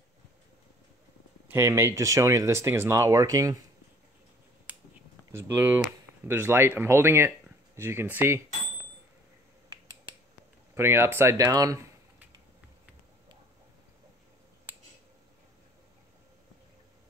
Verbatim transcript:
Hey mate, just showing you that this thing is not working. There's blue, there's light. I'm holding it, as you can see. Putting it upside down.